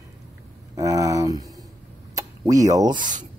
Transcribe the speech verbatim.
um, wheels